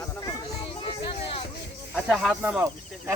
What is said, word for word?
আচ্ছা হাত নামাও।